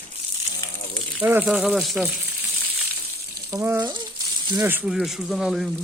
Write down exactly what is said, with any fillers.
Evet arkadaşlar. Ama güneş vuruyor. Şuradan alayım.